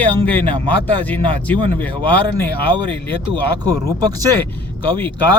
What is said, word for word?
અંગેના માતાજીના જીવન વ્યવહારને આવરી લેતું આખું રૂપક છે કવિ કા